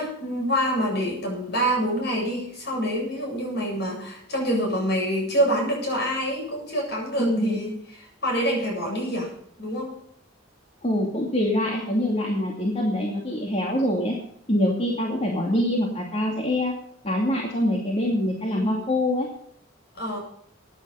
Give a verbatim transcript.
hoa mà để tầm ba bốn ngày đi, sau đấy ví dụ như mày mà trong trường hợp mà mày chưa bán được cho ai ấy, cũng chưa cắm được ừ. thì hoa đấy đành phải bỏ đi à, đúng không? Ồ, cũng tùy loại, có nhiều loại mà đến tầm đấy nó bị héo rồi ấy thì nhiều khi tao cũng phải bỏ đi, hoặc là tao sẽ bán lại cho mấy cái bên mà người ta làm hoa khô ấy. Ờ